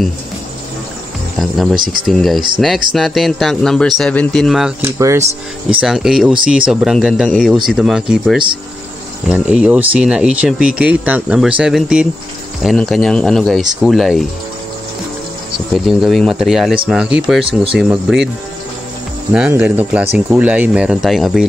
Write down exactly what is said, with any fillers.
Tank number sixteen guys. Next natin, tank number seventeen mga keepers. Isang A O C. Sobrang gandang A O C to mga keepers. Yan, A O C na H M P K. Tank number seventeen. Ayan ang kanyang ano guys, kulay. So pwede yung gawing materials mga keepers. Kung gusto yung mag-breed ng ganitong klaseng kulay, meron tayong available.